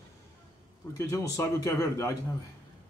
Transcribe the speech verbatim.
Porque a gente não sabe o que é verdade, né, velho?